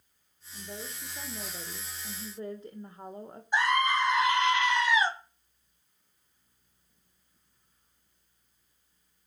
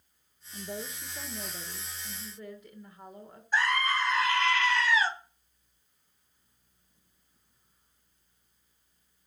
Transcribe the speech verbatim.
and those who saw nobody, and who lived in the hollow of